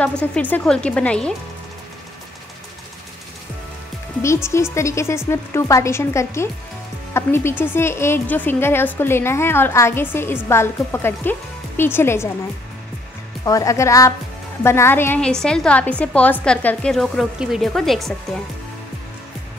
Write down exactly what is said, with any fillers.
आप उसे फिर से खोल के बनाइए। बीच की इस तरीके से इसमें टू पार्टीशन करके अपनी पीछे से एक जो फिंगर है उसको लेना है और आगे से इस बाल को पकड़ के पीछे ले जाना है। और अगर आप बना रहे हैं हेयर स्टाइल तो आप इसे पॉज कर करके रोक रोक के वीडियो को देख सकते हैं।